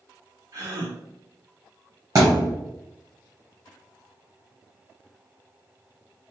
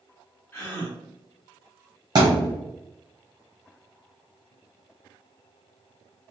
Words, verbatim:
(no speech)